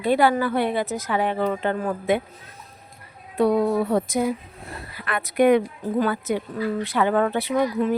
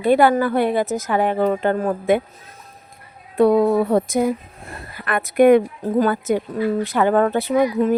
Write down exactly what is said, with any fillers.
আগেই রান্না হয়ে গেছে সাড়ে এগারোটার মধ্যে। তো হচ্ছে আজকে ঘুমাচ্ছে সাড়ে বারোটার সময় ঘুমিয়ে